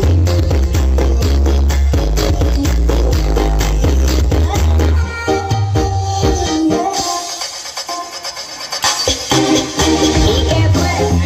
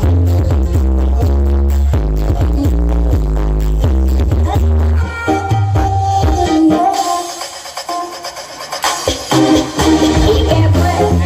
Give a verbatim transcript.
(no speech)